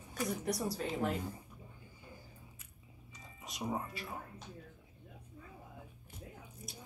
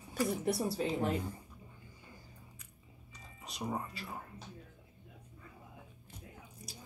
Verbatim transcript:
Because this one's very light. Mm. Sriracha.